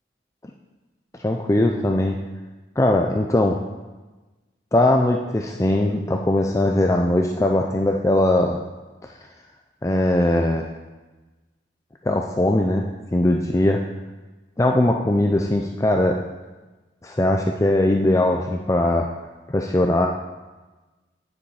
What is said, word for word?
Tranquilo também. Cara, então, tá anoitecendo, tá começando a virar noite, tá batendo aquela, é, aquela fome, né? Fim do dia. Tem alguma comida assim que, cara, você acha que é ideal assim para para esse horário?